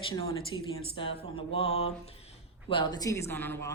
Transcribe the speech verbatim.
on the T V and stuff on the wall. Well, the T V's going on the wall.